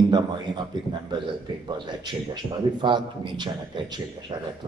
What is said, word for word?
Mind a mai napig nem vezették be az egységes tarifát, nincsenek egységes elektronikus